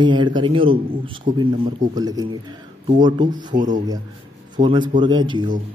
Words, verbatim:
Add करेंगे और उसको भी नंबर को ऊपर लिखेंगे। टू और टू फोर हो गया, फोर में से फोर हो गया जीरो।